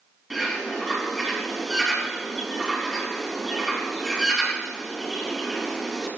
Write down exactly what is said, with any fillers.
(no speech)